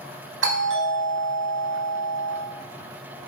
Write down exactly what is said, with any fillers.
(no speech)